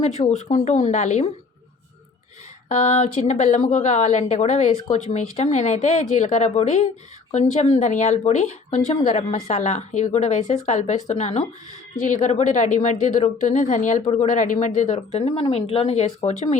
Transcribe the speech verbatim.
మీరు చూసుకుంటూ ఉండాలి. చిన్న బెల్లం ముక్క కావాలంటే కూడా వేసుకోవచ్చు, మీ ఇష్టం. నేనైతే జీలకర్ర పొడి, కొంచెం ధనియాల పొడి, కొంచెం గరం మసాలా ఇవి కూడా వేసేసి కలిపేస్తున్నాను. జీలకర్ర పొడి రెడీమేడ్ది దొరుకుతుంది, ధనియాల పొడి కూడా రెడీమేడ్ది దొరుకుతుంది, మనం ఇంట్లోనే చేసుకోవచ్చు.